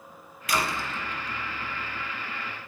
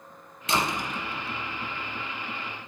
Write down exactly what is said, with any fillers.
(no speech)